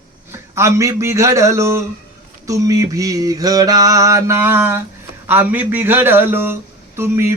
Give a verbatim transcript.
आम्ही बिघडलो तुम्ही बिघडाना, आम्ही बिघडलो तुम्ही